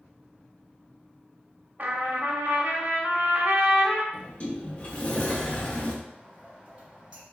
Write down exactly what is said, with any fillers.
(no speech)